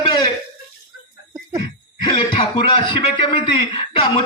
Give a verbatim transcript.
ହେଲେ ଠାକୁର ଆସିବେ କେମିତି?